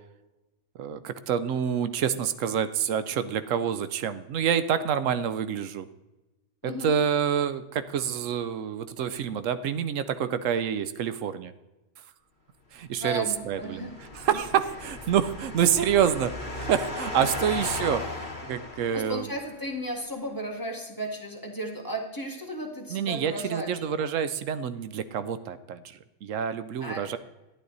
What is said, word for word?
Э, как-то, ну, честно сказать, а чё, для кого, зачем? Ну, я и так нормально выгляжу. Мгм. Это как из вот этого фильма, да: "Прими меня такой, какая я есть, Калифорния". И Шерил Эм. Страит, блин. Ну ну серьезно, а что еще? Как, То есть, э получается, ты не особо выражаешь себя через одежду. А через что тогда ты Не не, себя я через выражаешь? одежду выражаю себя, но не для кого-то, опять же. Я люблю выражать